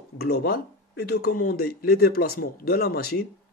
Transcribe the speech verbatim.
global et de commander les déplacements de la machine